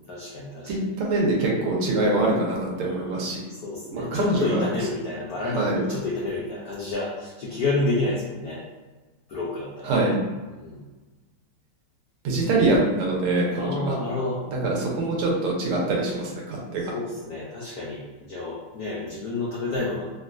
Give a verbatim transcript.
確かに確かに。っていった面で結構違いはあるかなって思いますし。そうですね。まあ、ちょっと炒めるみたいな、バラ肉ちょっと炒めるみたいな感じじゃ、ちょ気軽にできないですもんね。ブロックだったら。はい。うん、ベジタリアンなので、彼女が。なるほど。だからそこもちょっと違ったりしますね、勝手が。そうですね。確かに。じゃあね、自分の食べたいもの